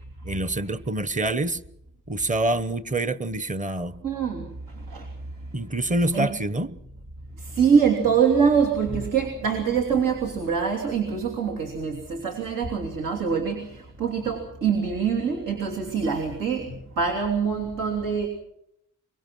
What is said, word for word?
En los centros comerciales usaban mucho aire acondicionado, Mm, incluso en los taxis, en- ¿no? sí, en todos lados, porque es que la gente ya está muy acostumbrada a eso, e incluso como que sin es- estar sin aire acondicionado se vuelve un poquito invivible. Entonces, sí, la gente paga un montón de